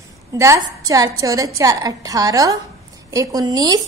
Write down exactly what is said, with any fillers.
दस चार चौदह चार अठारह, एक उन्नीस,